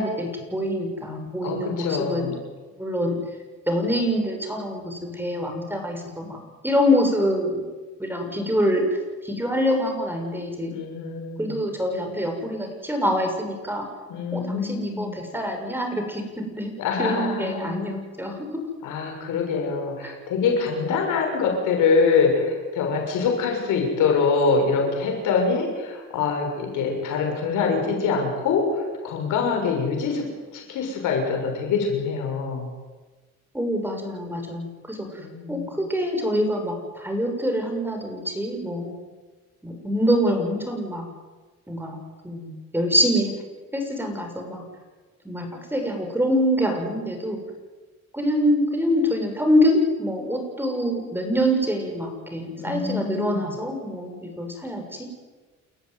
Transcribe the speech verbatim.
이렇게 보이니까 어 보이는 모습은 그쵸. 물론 연예인들처럼 무슨 배에 왕자가 있어서 막 이런 모습이랑 비교를 비교하려고 한 건 아닌데 이제 음. 그래도 저희 남편 옆구리가 튀어나와 있으니까 "어 당신 이거 음. 뱃살 아니야?" 이렇게 했는데 그런 게 아니었죠. 아 그러게요. 되게 간단한 것들을 정말 지속할 수 있도록 이렇게 했더니 아 이게 다른 군살이 찌지 않고 건강하게 유지시 시킬 수가 있어서 되게 좋네요. 어 맞아요, 맞아요. 그래서 어 음. 크게 저희가 막 다이어트를 한다든지 뭐 뭐 운동을 엄청 막 뭔가 음 열심히 헬스장 가서 막 정말 빡세게 하고 그런 게 아닌데도 그냥 그냥 저희는 평균 뭐 옷도 몇 년째 막 이렇게 사이즈가 음. 늘어나서 뭐 '이걸 사야지.'